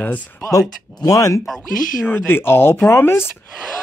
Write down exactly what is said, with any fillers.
But one, are we sure they all promised?